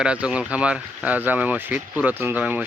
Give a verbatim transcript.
রাজঙ্গল খামার জামে মসজিদ, পুরাতন জামে মসজিদ।